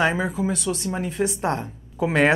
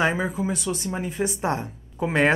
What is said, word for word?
Alzheimer começou a se manifestar. Começa